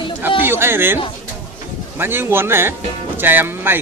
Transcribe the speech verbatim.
Api yung ay rin. Manying one eh. Chayam may